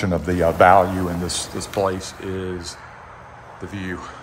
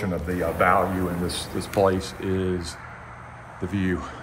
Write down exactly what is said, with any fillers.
of the uh, value in this, this place is the view.